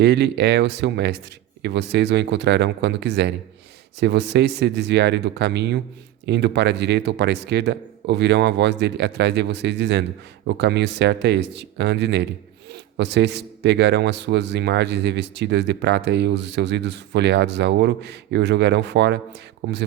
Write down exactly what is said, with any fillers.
Ele é o seu mestre, e vocês o encontrarão quando quiserem. Se vocês se desviarem do caminho, indo para a direita ou para a esquerda, ouvirão a voz dele atrás de vocês dizendo: o caminho certo é este, ande nele. Vocês pegarão as suas imagens revestidas de prata e os seus ídolos folheados a ouro e os jogarão fora, como se